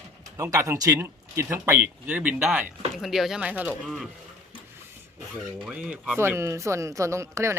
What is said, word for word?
ต้องการทั้งชิ้นกินทั้งปีกจะได้บินได้กินคนเดียวใช่ไหมสรุปโอ้โหความส่วนส่วนส่วนตรงเขาเรียกว่า